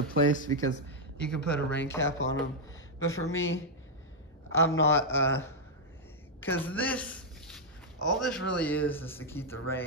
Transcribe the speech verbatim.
place because you can put a rain cap on them. But for me, I'm not, uh, cause this, all this really is, is to keep the rain